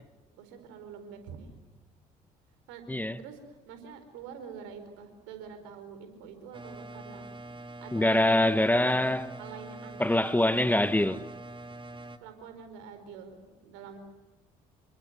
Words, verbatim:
bosnya terlalu lembek sih. Kan, iya. Terus masnya keluar gara-gara itu kah? Gara-gara tahu info itu atau karena gara-gara perlakuannya nggak adil? Perlakuannya nggak adil dalam